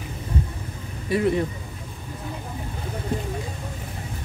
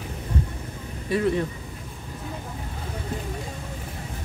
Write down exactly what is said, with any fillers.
Yürü yürü.